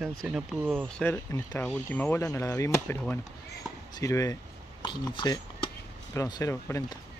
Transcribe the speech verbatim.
chance no pudo ser en esta última bola, no la vimos, pero bueno, sirve quince, perdón, cero cuarenta.